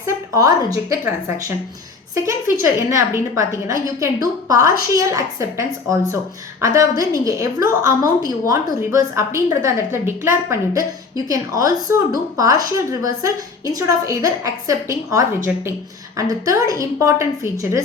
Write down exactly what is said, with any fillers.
accept or reject the transaction. Second feature என்ன அப்படின்னு பார்த்தீங்கன்னா you can do partial acceptance also. அதாவது நீங்கள் எவ்வளோ amount you want to reverse அப்படின்றத அந்த இடத்துல declare பண்ணிட்டு you can also do partial reversal instead of either accepting or rejecting. And the third important feature is